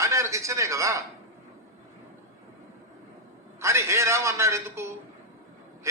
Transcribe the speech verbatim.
అని ఆయనకి ఇచ్చినే కదా. కానీ హే రామ్ అన్నాడు ఎందుకు?